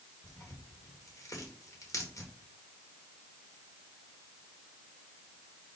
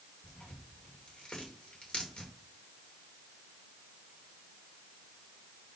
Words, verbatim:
(no speech)